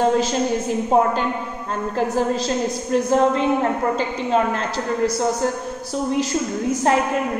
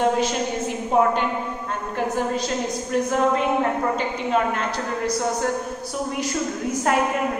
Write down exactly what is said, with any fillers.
Conservation is important, and conservation is preserving and protecting our natural resources. So we should recycle,